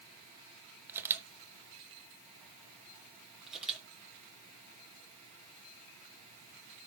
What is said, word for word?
(no speech)